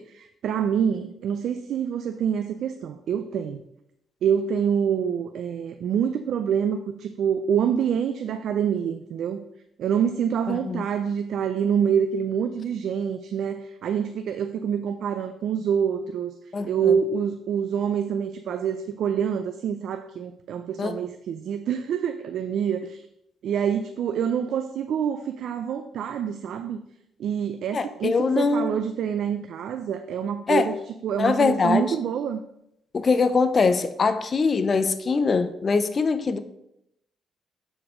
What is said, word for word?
Pra mim, eu não sei se você tem essa questão, eu tenho. Eu tenho é, muito problema com, tipo, o ambiente da academia, entendeu? Eu não me sinto à Aham. vontade de estar ali no meio daquele monte de gente, né? A gente fica, eu fico me comparando com os outros. Eu, Aham. os, os homens também, tipo, às vezes ficam olhando assim, sabe? Que um- é um pessoal meio esquisito na academia. E aí, tipo, eu não consigo ficar à vontade, sabe? E essa, É, isso eu que você falou não. de treinar em casa é uma coisa que, É, tipo, é na uma sugestão verdade, muito boa. o que que acontece? Aqui na esquina, na esquina aqui